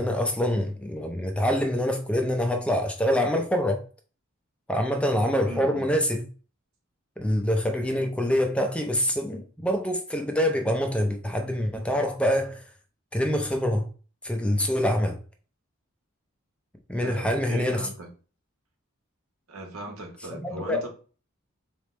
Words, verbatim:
انا اصلا متعلم من وانا في الكليه ان انا هطلع اشتغل اعمال حره. فعامه العمل الحر مناسب لخريجين الكليه بتاعتي، بس برضه في البدايه بيبقى متعب لحد ما تعرف بقى تلم خبره في سوق العمل من الحياه المهنيه اوكي نفسها. فهمتك. آه، فهمتك. بس طيب هو انت